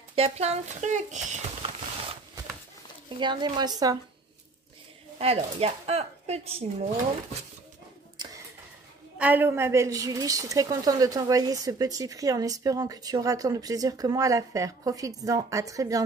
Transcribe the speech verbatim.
Il y a plein de trucs. Regardez-moi ça. Alors, il y a un petit mot. Allô ma belle Julie, je suis très contente de t'envoyer ce petit prix en espérant que tu auras tant de plaisir que moi à la faire. Profites-en, à très bientôt.